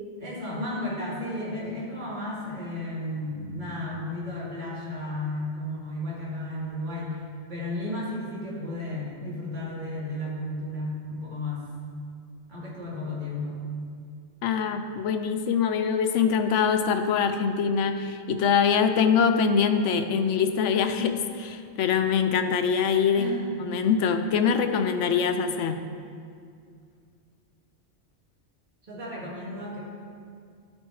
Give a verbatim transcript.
Insomma, ma guarda, sì, e, e Comas, em, nada, pueblito de playa, es como igual que acá en Uruguay, pero en Lima sí, sí que pude disfrutar de, de la cultura un poco más, aunque estuve poco tiempo. Ah, buenísimo, a mí me hubiese encantado estar por Argentina y todavía tengo pendiente en mi lista de viajes, pero me encantaría ir en un momento. ¿Qué me recomendarías hacer? Yo te recomiendo que